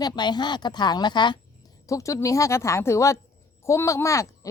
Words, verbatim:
ได้ไปห้ากระถางนะคะทุกชุดมีห้ากระถางถือว่าคุ้มมากๆ